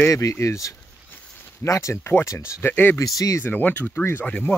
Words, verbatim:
Baby is not important. The A B Cs and the one, two, threes are the most